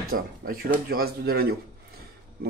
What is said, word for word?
La culotte du race de Delagno.